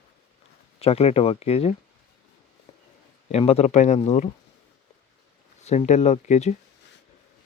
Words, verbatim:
chocolate ಒಂದು K G, ಎಂಬತ್ತು ರೂಪಾಯಿಂದ ನೂರು, ಸೆಂಟೆಲ್ಲ ಒಂದು ಕೆ ಜಿ,